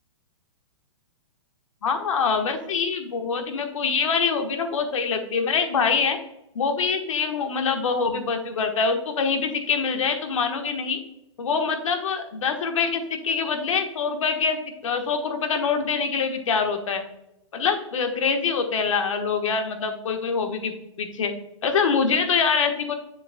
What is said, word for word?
हाँ वैसे ये बहुत ही मेरे को ये वाली हॉबी ना बहुत सही लगती है। मेरा एक भाई है, वो भी सेम मतलब हॉबी परस्यू करता है। उसको कहीं भी सिक्के मिल जाए तो मानोगे नहीं, वो मतलब दस रुपए के सिक्के के बदले सौ रुपए के सिक्का, सौ रुपए का नोट देने के लिए भी तैयार होता है। मतलब क्रेजी होते हैं ला- लोग यार, मतलब कोई कोई हॉबी के पीछे। वैसे मुझे तो यार ऐसी कोई